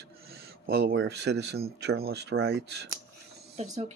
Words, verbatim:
well aware of citizen journalist rights. But it's okay.